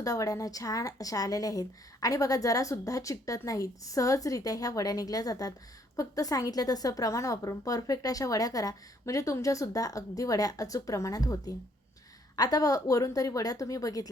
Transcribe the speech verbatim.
सुद्धा वड्यांना छान अशा आलेल्या आहेत आणि बघा जरासुद्धा चिकटत नाहीत, सहजरित्या ह्या वड्या निघल्या जातात। फक्त सांगितलं तसं प्रमाण वापरून परफेक्ट अशा वड्या करा, म्हणजे तुमच्यासुद्धा अगदी वड्या अचूक प्रमाणात होतील। आता वरून तरी वड्या तुम्ही बघितल्या